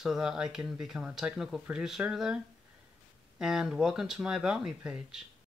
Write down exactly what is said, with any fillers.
so that I can become a technical producer there. And welcome to my About Me page.